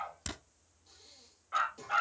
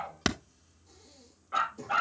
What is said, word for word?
(no speech)